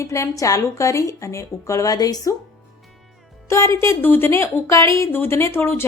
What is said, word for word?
Flame ચાલુ કરી અને ઉકળવા દઈશું. તો આ રીતે દૂધને ઉકાળી દૂધને થોડું